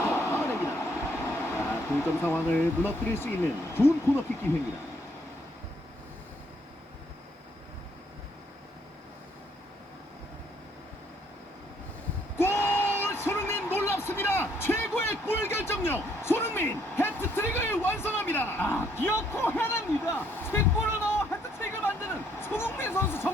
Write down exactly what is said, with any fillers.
막아냅니다. 자, 동점 상황을 무너뜨릴 수 있는 좋은 코너킥 기회입니다. 골! 손흥민 놀랍습니다. 최고의 골 결정력 손흥민 해트트릭을 완성합니다. 아, 기어코 해냅니다. 세 골을 넣어 해트트릭을 만드는 손흥민 선수.